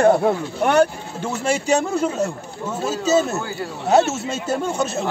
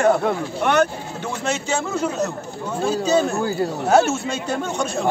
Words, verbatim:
دوز ما يتامر وجرعوه دوز ما يتامر ها دوز ما يتامر وخرج عاود